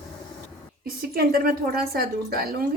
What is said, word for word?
इसी के अंदर मैं थोड़ा सा दूध डालूंगी